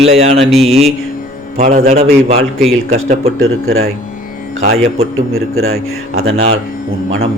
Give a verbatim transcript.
இல்லையான நீ பல தடவை வாழ்க்கையில் கஷ்டப்பட்டு இருக்கிறாய், காயப்பட்டும் இருக்கிறாய். அதனால் உன் மனம்